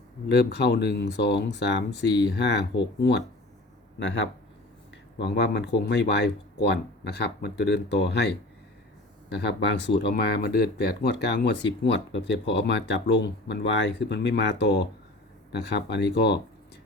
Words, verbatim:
เริ่มเข้าหนึ่ง สอง สาม สี่ ห้า หกงวดนะครับหวังว่ามันคงไม่วายก่อนนะครับมันจะเดินต่อให้นะครับบางสูตรเอามามาเดินแปดงวดเก้างวดสิบงวดแบบเสร็จพอเอามาจับลงมันวายคือมันไม่มาต่อนะครับอันนี้ก็